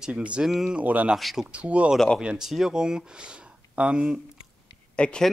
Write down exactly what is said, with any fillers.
Sinn oder nach Struktur oder Orientierung. Ähm, erkennen